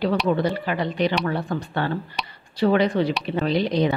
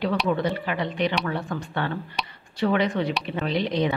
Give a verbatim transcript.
ഏറ്റവും കൂടുതൽ കടൽ തീരമുള്ള സംസ്ഥാനം ചുവടെ സൂചിപ്പിക്കുന്നവയിൽ ഏതാണ്?